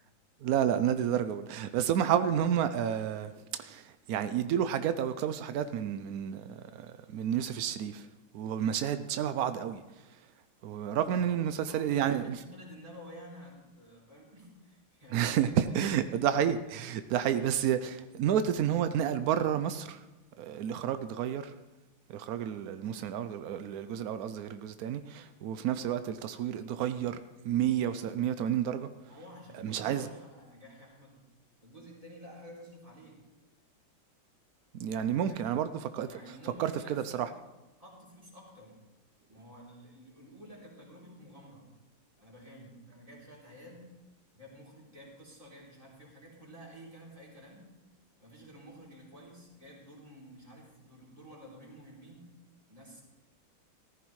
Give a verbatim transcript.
لا لا نادي الدرجة أولى. بس هم حاولوا إن هم آه، يعني يديله حاجات أو يقتبسوا حاجات من من آه، من يوسف الشريف، والمشاهد شبه بعض قوي، ورغم إن المسلسل يعني السند النبوي يعني عن الراجل يعني. ده حقيقي، ده حقيقي. بس نقطة إن هو اتنقل بره مصر، آه، الإخراج اتغير، إخراج الموسم الأول غير- الجزء الأول قصدي غير الجزء التاني، وفي نفس الوقت التصوير اتغير مية وتمانين درجة. هو عشان مش عايز نجح نجاح يا احمد، الجزء التاني لقى حاجه تصرف عليه، يعني ممكن أنا برضه فكرت يعني فكرت في كده بصراحة. حط فلوس اكتر. ما هو ال- ال- الاولى كانت تجربه مغامره، انا بغامر، انا جايب شويه عيال، جايب مخرج، جايب قصه، جايب مش عارف ايه، وحاجات كلها اي كلام في اي كلام، مفيش غير المخرج اللي كويس، جايب دور م- مش عارف دور, دور ولا دورين مهمين، ناس